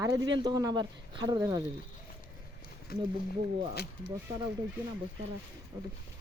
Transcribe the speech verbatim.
আরে দিবেন তখন আবার খাটো দেখা যাবে। বস্তাটা উঠাইছে না, বস্তাটা